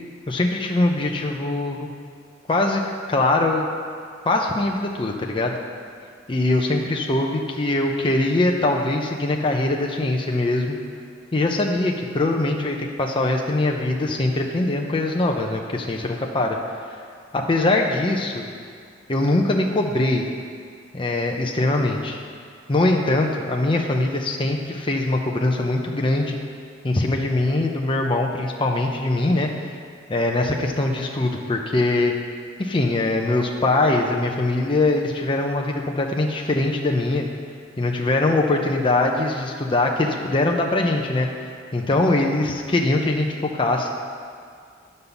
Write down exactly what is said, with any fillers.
eu sempre tive um objetivo quase claro, quase minha vida toda, tá ligado? E eu sempre soube que eu queria, talvez, seguir na carreira da ciência mesmo. E já sabia que provavelmente eu ia ter que passar o resto da minha vida sempre aprendendo coisas novas, né? Porque a ciência nunca para. Apesar disso, eu nunca me cobrei, é, extremamente. No entanto, a minha família sempre fez uma cobrança muito grande em cima de mim e do meu irmão, principalmente de mim, né? É, nessa questão de estudo, porque, enfim, é, meus pais, a minha família, eles tiveram uma vida completamente diferente da minha e não tiveram oportunidades de estudar que eles puderam dar pra gente, né? Então, eles queriam que a gente focasse